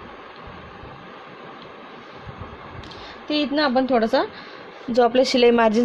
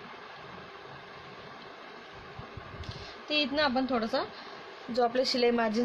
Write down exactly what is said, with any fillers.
ते इथनं आपण थोडासा जो आपला शिलाई मार्जिन